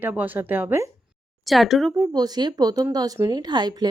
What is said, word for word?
এটা বসাতে হবে। চাটুর উপর বসিয়ে প্রথম দশ মিনিট হাই ফ্লেম